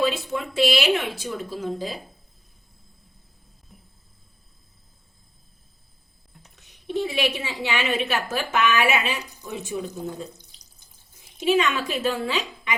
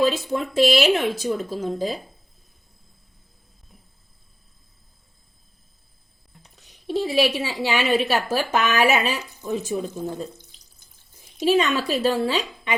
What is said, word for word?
ഒരു സ്പൂൺ തേൻ ഒഴിച്ചു കൊടുക്കുന്നുണ്ട്. ഇനി ഇതിലേക്ക് ഞാൻ ഒരു കപ്പ് പാലാണ് ഒഴിച്ചു കൊടുക്കുന്നത്. ഇനി നമുക്ക് ഇതൊന്ന്